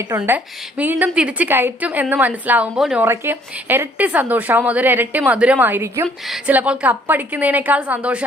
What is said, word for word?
ണ്ട് വീണ്ടും തിരിച്ച് കയറ്റും എന്ന് മനസ്സിലാവുമ്പോൾ നോറയ്ക്ക് ഇരട്ടി സന്തോഷമാവും, അതൊരു ഇരട്ടി മധുരമായിരിക്കും. ചിലപ്പോൾ കപ്പടിക്കുന്നതിനേക്കാൾ സന്തോഷം